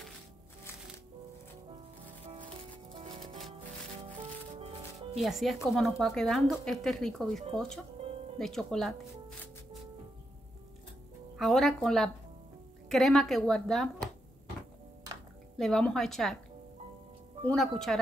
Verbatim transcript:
Y así es como nos va quedando este rico bizcocho de chocolate. Ahora con la crema que guardamos le vamos a echar una cucharada